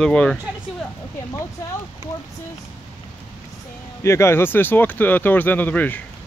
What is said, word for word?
The water. I'm trying to see what. Okay, motel, corpses, sand. Yeah, guys, let's just walk to, uh, towards the end of the bridge.